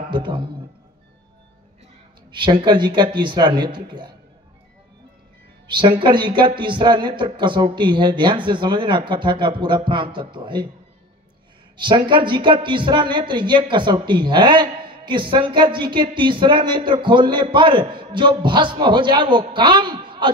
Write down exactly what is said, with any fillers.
बताऊंगा। शंकर जी का तीसरा नेत्र क्या है? शंकर जी का तीसरा नेत्र कसौटी है। ध्यान से समझना, कथा का पूरा प्राण तत्व है। शंकर जी का तीसरा नेत्र यह कसौटी है कि शंकर जी के तीसरा नेत्र खोलने पर जो भस्म हो जाए वो काम,